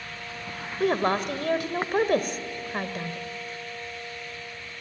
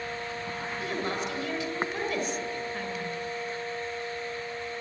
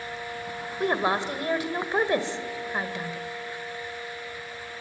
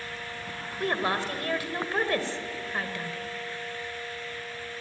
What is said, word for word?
We have lost a year to no purpose, cried Duncan.